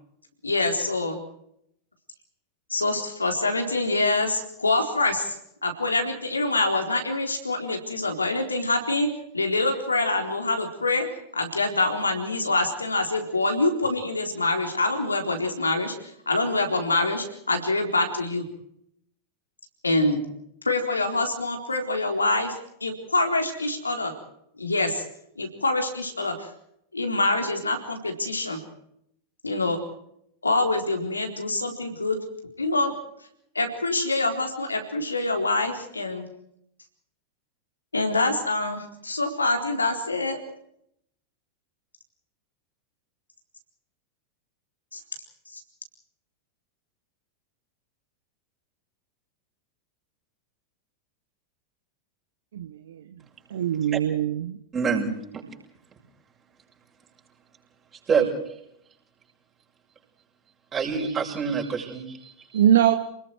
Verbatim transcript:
Yes, so so for seventeen years, God first. I put everything, even when I was not even struggling with things, but anything happened, the little prayer I know how to pray, I get down on my knees or I stand, I say, God, you put me in this marriage. I don't know about this marriage. I don't know about marriage. I give it back to you. And pray for your husband, pray for your wife, encourage each other. Yes, encourage each other. In marriage is not competition. You know, always if men do something good, you know, appreciate your husband, appreciate your wife, and and that's um so far I think that's it. Amen. Amen. Steph, are you asking a question? No.